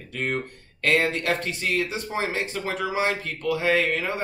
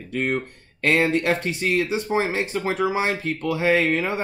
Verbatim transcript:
do. And the F T C at this point makes a point to remind people, hey, you know that